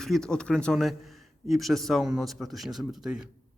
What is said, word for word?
flit odkręcony i przez całą noc praktycznie sobie tutaj